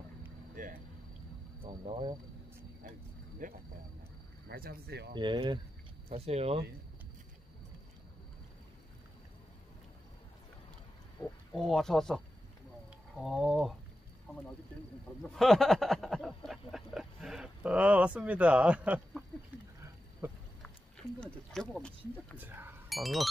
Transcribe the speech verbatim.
예. 어, 나와요? 아니, 내가 아파요. 많이 잡으세요. 예. 가세요. 예. 오, 오, 왔어, 왔어. 어. 한번 어디 때리면 아, 왔습니다. 큰 거는 저 대보가 진짜 크죠.